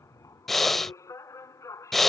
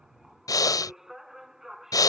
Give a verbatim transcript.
(no speech)